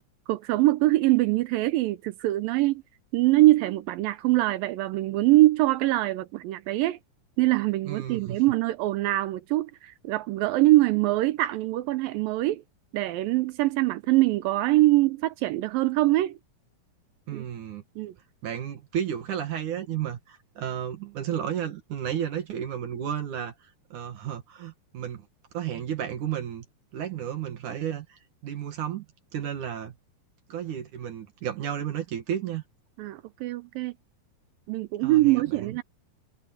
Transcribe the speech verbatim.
Cuộc sống mà cứ yên bình như thế thì thực sự nó nó như thể một bản nhạc không lời vậy, và mình muốn cho cái lời vào bản nhạc đấy ấy. Nên là mình muốn tìm đến một nơi ồn ào một chút, gặp gỡ những người mới, tạo những mối quan hệ mới để xem xem bản thân mình có phát triển được hơn không ấy. Ừm, Ừ. bạn ví dụ khá là hay á, nhưng mà ờ, mình xin lỗi nha, nãy giờ nói chuyện mà mình quên là ờ, mình có hẹn với bạn của mình lát nữa mình phải ờ, đi mua sắm, cho nên là có gì thì mình gặp nhau để mình nói chuyện tiếp nha. À, ok ok, mình cũng Rồi hẹn mới gặp chuyển lên bạn.